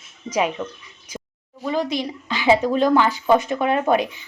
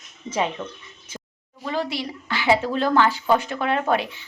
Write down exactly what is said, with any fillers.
যাই হোক, এতগুলো দিন আর এতগুলো মাস কষ্ট করার পরে